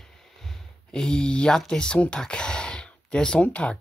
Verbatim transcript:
Ja, der Sonntag. Der Sonntag.